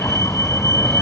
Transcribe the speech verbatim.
(no speech)